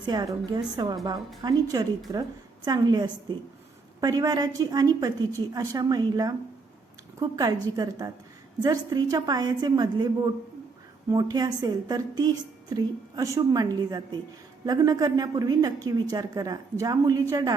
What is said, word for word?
चे आरोग्य, स्वभाव आणि चरित्र चांगले असते. परिवाराची आणि पतीची अशा महिला खूप काळजी करतात. जर स्त्रीच्या पायाचे मधले बोट मोठे असेल तर ती स्त्री अशुभ मानली जाते. लग्न करण्यापूर्वी नक्की विचार करा. ज्या मुलीच्या